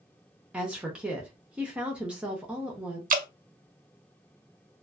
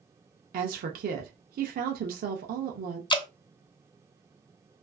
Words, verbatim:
As for Kit, he found himself all at once